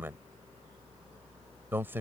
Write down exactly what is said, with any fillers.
Don't think